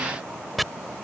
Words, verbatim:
(no speech)